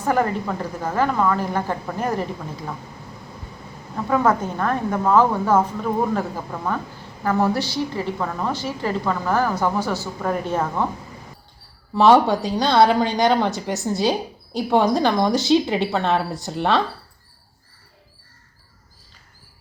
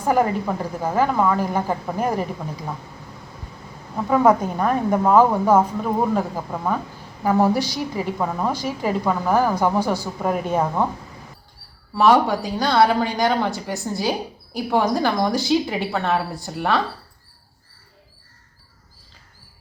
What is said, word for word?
Masala ready பண்ணுறதுக்காக நம்ம ஆனியன்லாம் cut பண்ணி அதை ரெடி பண்ணிக்கலாம். அப்புறம் பார்த்திங்கன்னா இந்த மாவு வந்து ஆஃப் அன் ஹவர் ஊறினதுக்கப்புறமா நம்ம வந்து ஷீட் ரெடி பண்ணணும். ஷீட் ரெடி பண்ணோம்னா நம்ம சமோசா சூப்பராக ரெடி ஆகும். மாவு பார்த்திங்கன்னா அரை மணி நேரம் ஆச்சு பிசைஞ்சு. இப்போ வந்து நம்ம வந்து ஷீட் ரெடி பண்ண ஆரம்பிச்சிடலாம்.